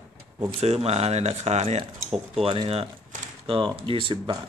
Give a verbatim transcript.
ผมซื้อมาในราคาเนี่ยหกตัวนี่ก็ก็ยี่สิบบาท